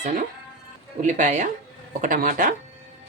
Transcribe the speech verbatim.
ఉల్లిపాయ, ఒక టమాటా,